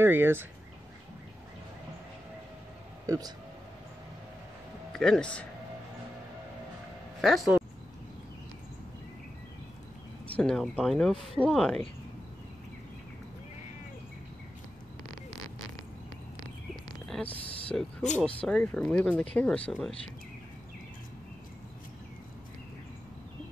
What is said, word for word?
There he is. Oops. Goodness. Fast little. It's an albino fly. That's so cool. Sorry for moving the camera so much.